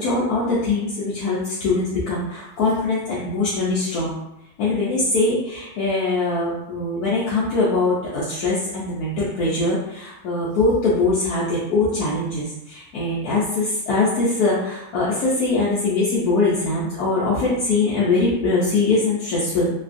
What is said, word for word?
Job are the things which help students become confident and emotionally strong. And when I say, uh, when I come to about uh, stress and the mental pressure, uh, both the boards have their own challenges. And as this, as this uh, uh, S S C and C B S E board exams are often seen as very uh, serious and stressful,